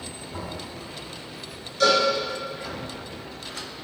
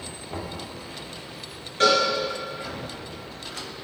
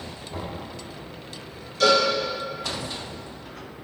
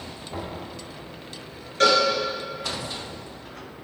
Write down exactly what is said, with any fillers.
(no speech)